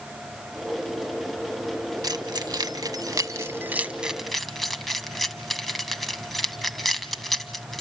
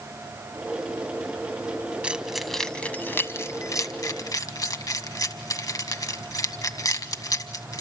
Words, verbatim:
(no speech)